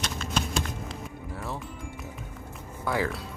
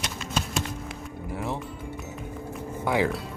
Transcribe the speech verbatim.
Now, fire.